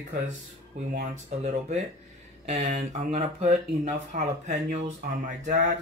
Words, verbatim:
because we want a little bit. And I'm gonna put enough jalapenos on my dad